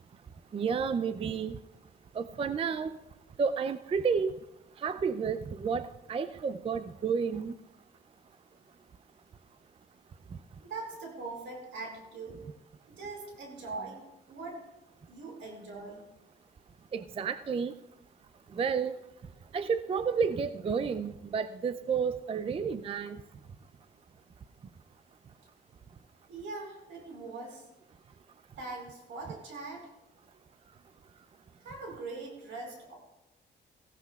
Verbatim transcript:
Yeah, maybe. Uh, for now, though I am pretty happy with what I have got going. That's the perfect attitude. Just enjoy what you enjoy. Exactly. Well, I should probably get going, but this was a really nice. Yeah, it was. Thanks for the chat. Have a great rest